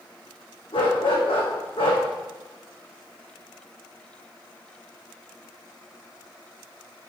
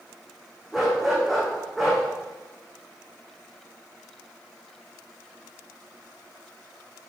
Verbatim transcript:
(no speech)